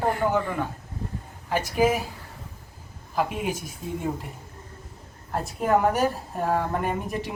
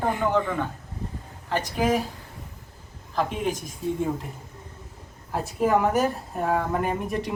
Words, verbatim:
অন্য ঘটনা, আজকে হাঁপিয়ে গেছি স্ত্রী দিয়ে উঠে। আজকে আমাদের মানে আমি যে টিম